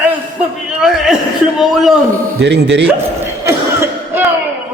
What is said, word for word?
Ay, pati ay, sa maulang. Diring-diri.